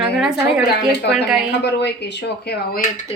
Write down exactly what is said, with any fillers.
ઘણા સમય કેક પણ કાઈ ખબર હોય કે શોખ એવા હોય જ